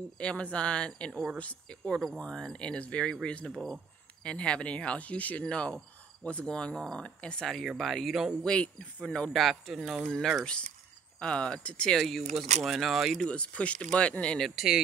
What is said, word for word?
Amazon and order order one, and it's very reasonable, and have it in your house. You should know what's going on inside of your body. You don't wait for no doctor, no nurse uh, to tell you what's going on. All you do is push the button and it'll tell you.